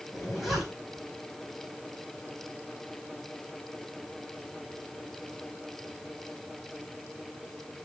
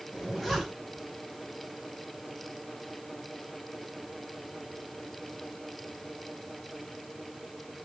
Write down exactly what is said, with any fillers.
(no speech)